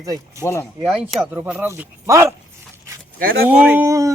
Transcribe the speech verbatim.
बोला ना, ऐंशी हजार रुपये राहू दे. मार काय